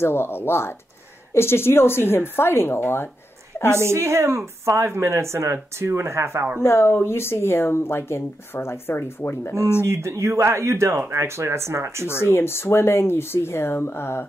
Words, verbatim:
Godzilla a lot. It's just you don't see him fighting a lot. You I mean, see him five minutes in a two and a half hour movie. No, you see him like in for like thirty, forty minutes. Mm, you you uh, you don't actually. That's not true. You see him swimming. You see him uh,